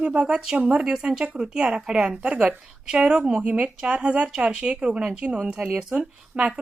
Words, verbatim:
विभागात शंभर दिवसांच्या कृती आराखड्याअंतर्गत क्षयरोग मोहिमेत चार हजार चारशे एक रुग्णांची नोंद झाली असून मॅक्रो